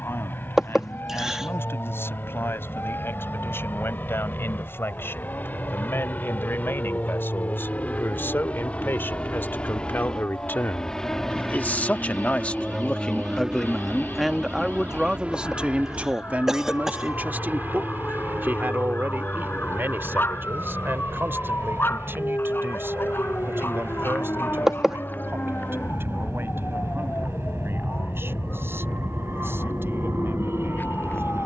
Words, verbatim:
island, and as most of the supplies for the expedition went down in the flagship, the men in the remaining vessels grew so impatient as to compel a return. He's such a nice-looking, ugly man, and I would rather listen to him talk than read the most interesting book. He had already eaten many sandwiches, and constantly continued to do so, putting them first into a great pocket to await when hunger reassures. The city never